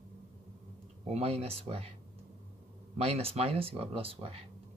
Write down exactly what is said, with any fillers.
وماينس واحد، ماينس ماينس يبقى بلس واحد.